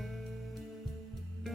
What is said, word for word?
(no speech)